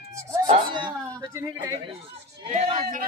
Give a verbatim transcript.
Sachin